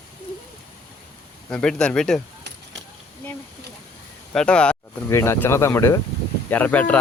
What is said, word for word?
పెట్టు దాన్ని పెట్టు పెట్టవా. వీడు నా చిన్న తమ్ముడు ఎర్రపెట్ట